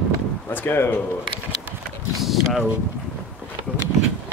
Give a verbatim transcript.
Let's go. So.